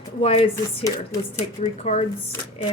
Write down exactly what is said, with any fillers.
Why is this here? Let's take three cards and